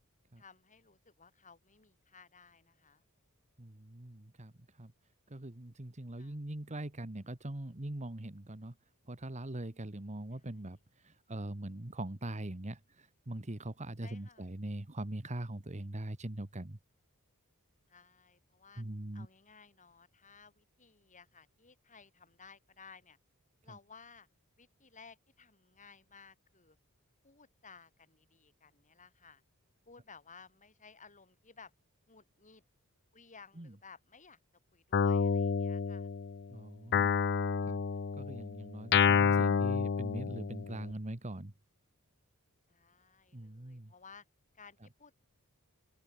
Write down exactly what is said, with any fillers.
ครับ ทำให้รู้สึกว่าเขาไม่มีค่าได้นะคะ อืม ครับ ๆ ก็คือจริง ๆ แล้วค่ยิ่ง ะ ยิ่งใกล้กันเนี่ยก็จ้อง ยิ่งมองเห็นกันเนาะ เพราะถ้าละเลยกันหรือมองใชว่าเป็นแบบ ่ เอ่อ เหมือนของตาย อย่างเงี้ย บางทีเขาก็อาจใชจะ่ค่สงสัยะ ในความมีค่าของตัวเองได้เช่นเดียวกัน ใช่ เพราะว่าอืเอาม ง่าย ๆ เนาะ ถ้าวิธีอะค่ะที่ใครทำได้ก็ได้เนี่ย เรคราับ ว่าวิธีแรกที่ทำง่ายมาก คือพูดจากันดี ๆ กันเนี่ยแหละค่ะ พูดครับ แบบว่าไม่ใช่อารมณ์ที่แบบหงุดหงิด เหวี่ยง หรืออืม แบบไม่อยากจะคุยด้วย อะไรอย่างเงี้ยค่ะ อ๋อ ครับ ก็คืออย่าง อย่างน้อยก็ใช้น้ำเสียงที่เป็นมิตรหรือเป็นกลางกันไว้ก่อน ใช่อืเลย ม เพราะว่าการทครีั่บ พูด